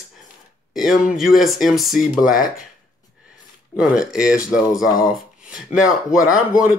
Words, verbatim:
M U S M C black. I'm going to edge those off. Now, what I'm going to